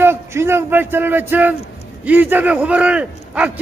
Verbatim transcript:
균형 발전을 외치는 이재명 후보를 아끼